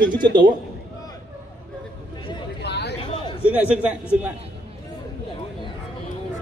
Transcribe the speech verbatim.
Dừng trận đấu ạ. Dừng lại, dừng lại, dừng lại.